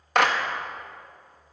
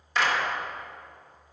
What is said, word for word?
(no speech)